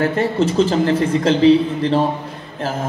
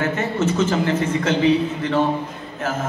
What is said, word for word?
थे कुछ कुछ हमने फिजिकल भी इन दिनों